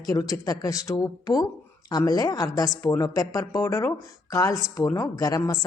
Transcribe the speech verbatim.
ರುಚಿಗೆ ತಕ್ಕಷ್ಟು ಉಪ್ಪು, ಆಮೇಲೆ ಅರ್ಧ ಸ್ಪೂನು ಪೆಪ್ಪರ್ ಪೌಡರು, ಕಾಲು ಸ್ಪೂನು ಗರಂ ಮಸಾಲ